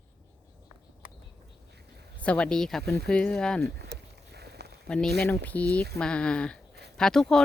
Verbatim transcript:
สวัสดีค่ะเพื่อนๆวันนี้แม่น้องพีคมาพาทุกคน